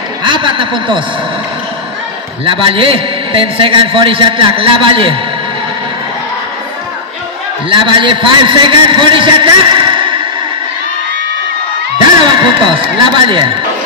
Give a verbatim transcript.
Apat na puntos. Lavalle. ten seconds for the shot clock. Lavalle. Lavalle. five seconds for the shot clock. Dalawang puntos. Lavalle.